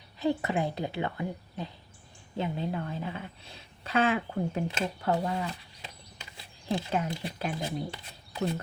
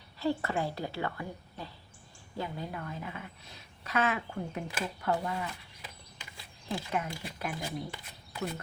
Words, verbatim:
ให้ใครเดือดร้อนเนี่ยอย่างน้อยๆนะคะถ้าคุณเป็นทุกข์เพราะว่าเหตุการณ์เหตุการณ์แบบนี้คุณ